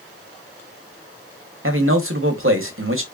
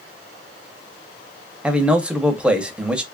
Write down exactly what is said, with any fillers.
Having no suitable place in which